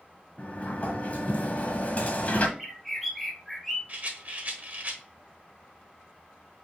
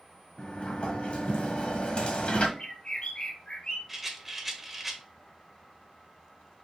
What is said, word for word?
(no speech)